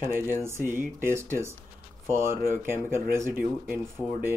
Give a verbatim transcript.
Agency tests for chemical residue in food in